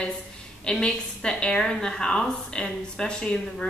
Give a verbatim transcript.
It makes the air in the house, and especially in the room,